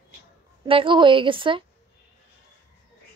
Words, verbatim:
দেখো হয়ে গেছে।